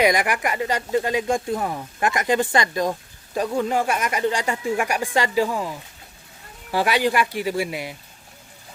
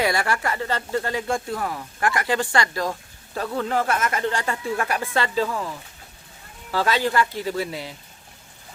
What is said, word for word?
Eh lah kakak duduk duduk dalam lega tu ha. Kakak ke besar dah. Tak guna kak kakak duduk atas tu, kakak besar dah ha. Ha kayu kaki tu berenang.